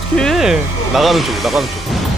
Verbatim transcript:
어떡해. 나가는 쪽에 나가는 쪽.